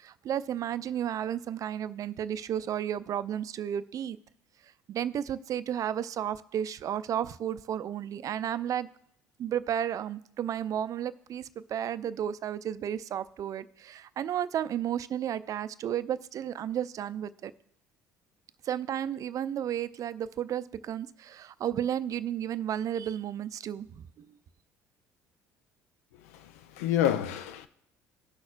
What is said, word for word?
Plus, imagine you having some kind of dental issues or your problems to your teeth. Dentist would say to have a soft dish or soft food for only, and I'm like, prepare um to my mom. I'm like, please prepare the dosa which is very soft to it. I know I'm emotionally attached to it, but still, I'm just done with it. Sometimes even the way it's like the food has becomes a villain during even vulnerable moments too. Yeah,